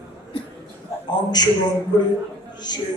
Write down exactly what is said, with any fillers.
অংশগ্রহণ করে সে